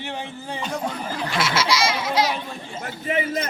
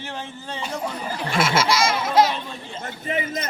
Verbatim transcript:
இல்ல